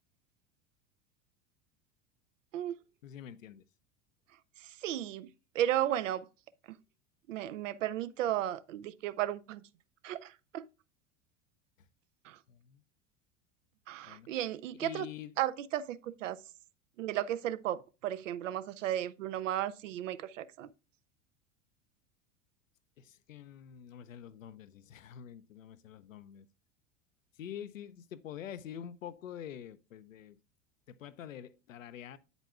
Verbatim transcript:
Mm. No sé si me entiendes. Sí, pero bueno, me, me permito discrepar un poquito. Bien, ¿y qué otros Y artistas escuchas de lo que es el pop, por ejemplo, más allá de Bruno Mars y Michael Jackson? es que mm, no me sé los nombres, sinceramente, no me sé los nombres. Sí, sí, te podría decir un poco de, pues de, te puedo tare- tararear